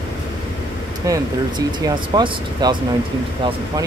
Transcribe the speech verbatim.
And there's E T S Plus twenty nineteen to twenty twenty.